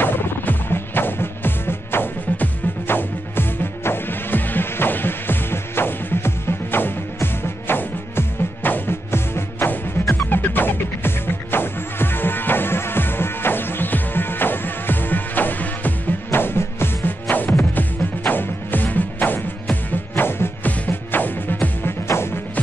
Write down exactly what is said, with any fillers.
(no speech)